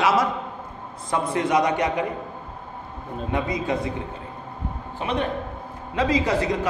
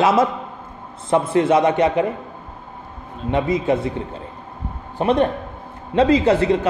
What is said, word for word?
अलामत सबसे ज़्यादा क्या करें? नबी का जिक्र करें। समझ रहे? नबी का जिक्र